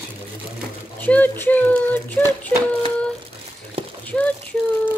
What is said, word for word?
Choo choo, choo choo, choo choo.